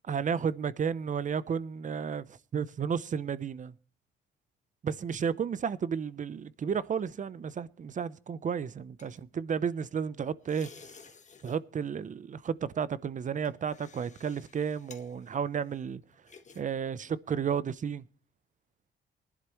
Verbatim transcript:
هناخد مكان وليكن آه، في في نص المدينة. بس مش هيكون مساحته بال- بالكبيرة خالص، يعني مساحة مساحة تكون كويسة. انت عشان تبدأ بيزنس لازم تحط ايه، تحط ال- الخطة بتاعتك والميزانية بتاعتك وهيتكلف كام، ونحاول نعمل آه، شق رياضي فيه.